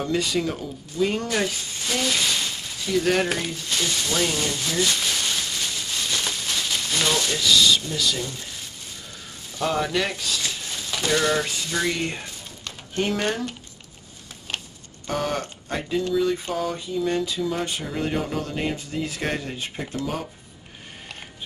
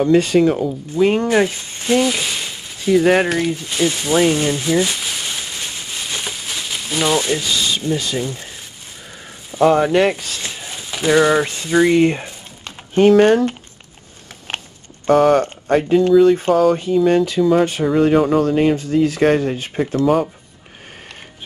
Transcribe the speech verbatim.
Missing a wing, I think. See that, or he's, it's laying in here. No, it's missing. Uh, next, there are three He-Men. Uh, I didn't really follow He-Men too much, so I really don't know the names of these guys. I just picked them up.